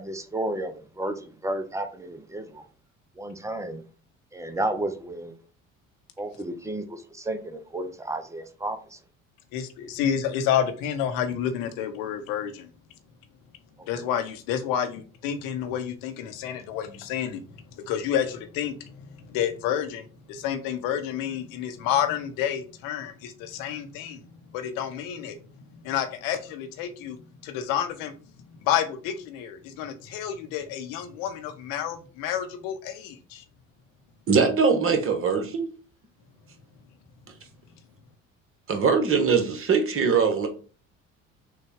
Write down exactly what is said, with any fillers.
this story of births birth happening in Israel one time, and that was when both of the kings was forsaken, according to Isaiah's prophecy. It's, see, it's, it's all depending on how you looking at that word virgin. Okay. That's why you. That's why you thinking the way you thinking and saying it the way you saying it, because you actually think that virgin, the same thing virgin mean in this modern day term, is the same thing, but it don't mean it. And I can actually take you to the Zondervan Bible Dictionary. It's going to tell you that a young woman of mar- marriageable age. That don't make a virgin. A virgin is a six-year-old